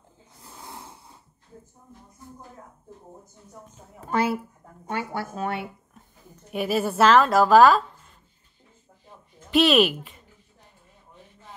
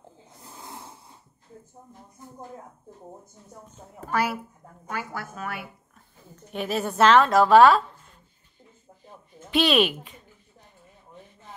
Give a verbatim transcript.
Oink, oink, oink, oink. It is a sound of a pig.